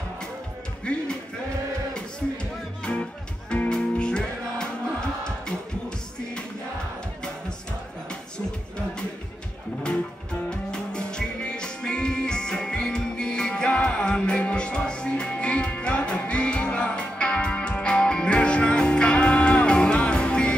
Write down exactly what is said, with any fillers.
Nego što si ikada bila, nežna kao